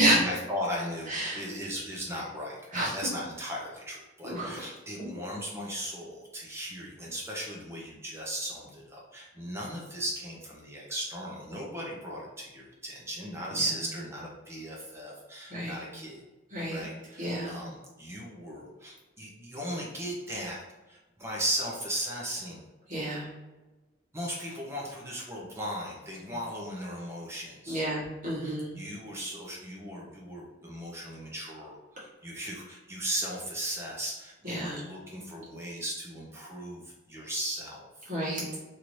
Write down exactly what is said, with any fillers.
And I thought I knew is is, is not right. Now, that's not entirely true, but Right. it warms my soul to hear you, and especially the way you just summed it up. None of this came from the external. Nobody brought it to your attention. Not a Yeah. sister, not a B F F, not Right. a kid, Right. right? Yeah. Um, you were you, you only get that by self-assessing. Yeah. Most people walk through this world blind. They wallow in their emotions. Yeah. Mhm. You were social. You were you were emotionally mature. You you you self-assess. You were Yeah. looking for ways to improve yourself. Right.